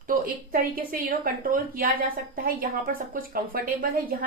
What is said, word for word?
तो एक तरीके से यू नो कंट्रोल किया जा सकता है। यहाँ पर सब कुछ कंफर्टेबल है। यहाँ